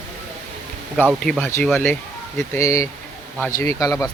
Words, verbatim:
गावठी भाजीवाले जिथे भाजी विकायला बसतात